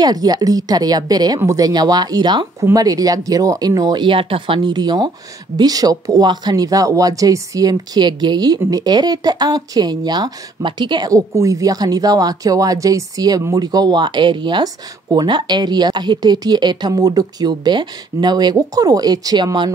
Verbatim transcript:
Yaria rita rĩa mbere muthenya wa ira kuma rĩrĩa ngero ino yatabanirio, Bishop wa kanitha wa J C M Kiengei ni erĩte a Kenya matige gũkuithia kanitha wake wa J C M mũrigo wa Erias, kuona Erias ahĩtĩtie eta mũndũ kĩũmbe na we gũkorwo e chairman